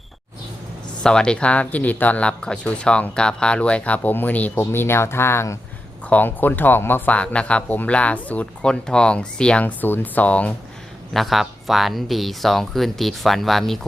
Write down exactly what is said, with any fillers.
สวัสดีครับยินดีต้อนรับเข้าสู่ช่องกาพารวยครับผมมื้อนี้ผมมีแนวทางของคนทองมาฝากนะครับผมล่าสุดคนทองเสียงศูนย์สองนะครับฝันดีสองคืนติดฝันว่ามี